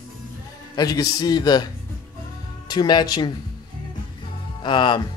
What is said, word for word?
As you can see, the two matching um,